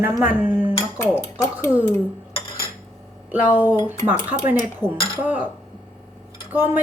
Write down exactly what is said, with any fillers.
น้ำมันมะกอกก็คือเราหมักเข้าไปในผงก็ก็ไม่